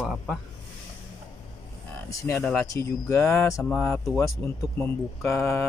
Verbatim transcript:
apa. Nah, di sini ada laci juga sama tuas untuk membuka